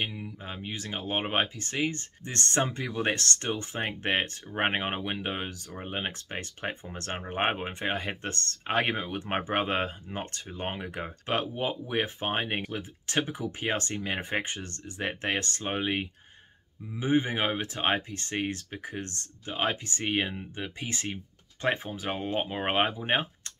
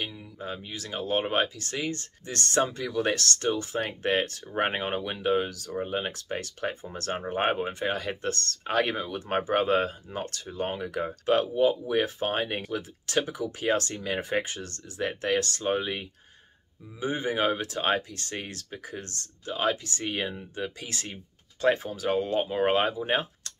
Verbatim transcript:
been um, using a lot of I P Cs. There's some people that still think that running on a Windows or a Linux-based platform is unreliable. In fact, I had this argument with my brother not too long ago. But what we're finding with typical P L C manufacturers is that they are slowly moving over to I P Cs because the I P C and the P C platforms are a lot more reliable now.